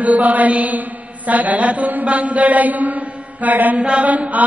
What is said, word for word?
பவனே சகல துன்பங்களையும் கடந்தவன்